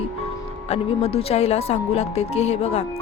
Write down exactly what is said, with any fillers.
अन्वी मधूच्या आईला सांगू लागते की हे बघा